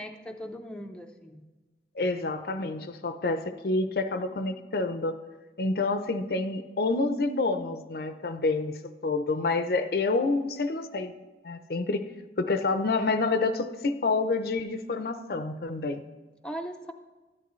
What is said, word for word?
conecta todo mundo, assim. Exatamente, eu sou a peça que, que acaba conectando. Então, assim, tem ônus e bônus, né, também nisso todo. Mas é, eu sempre gostei, né, sempre fui pra esse lado, na- mas na verdade sou psicóloga de, de formação também. Olha só.